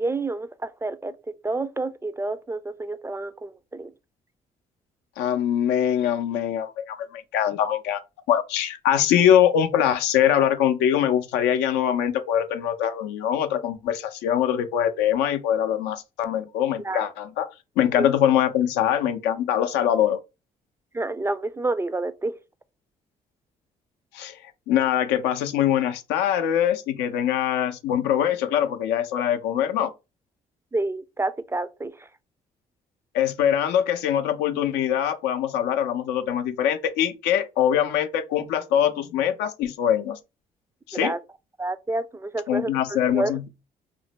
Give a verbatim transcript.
bien y vamos a ser exitosos y todos nuestros sueños se van a cumplir. Amén, amén, amén, amén, me encanta, me encanta. Bueno, ha sido un placer hablar contigo, me gustaría ya nuevamente poder tener otra reunión, otra conversación, otro tipo de tema y poder hablar más también todo, me claro. encanta, me encanta tu forma de pensar, me encanta, o sea, lo adoro. Lo mismo digo de ti. Nada, que pases muy buenas tardes y que tengas buen provecho, claro, porque ya es hora de comer, ¿no? Sí, casi, casi. Esperando que si en otra oportunidad podamos hablar, hablamos de otros temas diferentes y que obviamente cumplas todas tus metas y sueños. ¿Sí? Gracias, gracias. Muchas gracias. Un placer, muchas,